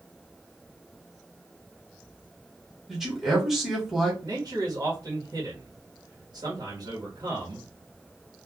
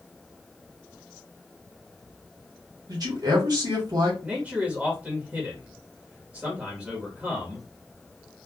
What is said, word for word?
Did you ever see a fly? Nature is often hidden, sometimes overcome,